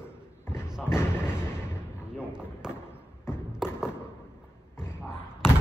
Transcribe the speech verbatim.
上不用。